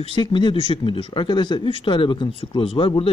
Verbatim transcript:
Yüksek midir, düşük müdür? Arkadaşlar üç tane bakın sükroz var. Burada